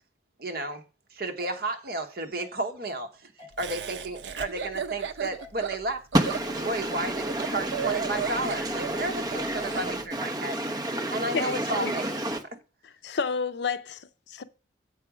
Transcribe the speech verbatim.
You know, should it be a hot meal? Should it be a cold meal? Are they thinking, are they going to think that when they left, boy, why did they charge twenty-five dollars? Like, they're the things that are running through my head. And I know it's all me. So let's